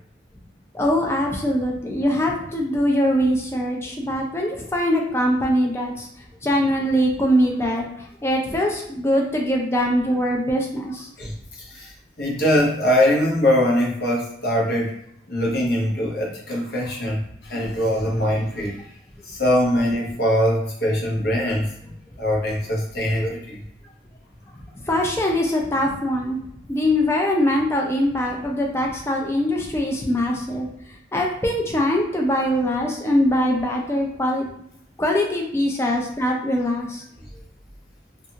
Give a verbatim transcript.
Oh, absolutely. You have to do your research, but when you find a company that's genuinely committed, it feels good to give them your business. It does. I remember when I first started looking into ethical fashion, and it was a minefield. So many false fashion brands touting sustainability. Fashion is a tough one. The environmental impact of the textile industry is massive. I've been trying to buy less and buy better quali- quality pieces that will last.